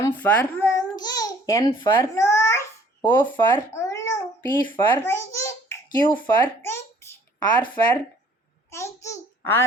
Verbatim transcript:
M for monkey. N for nose. O for ulu. P for Q for R for